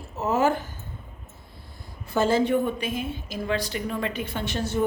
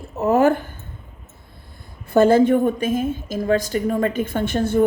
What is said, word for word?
और फलन जो होते हैं, इनवर्स ट्रिग्नोमेट्रिक फंक्शंस जो